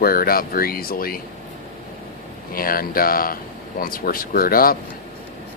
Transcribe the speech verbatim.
square it up very easily. And uh, once we're squared up,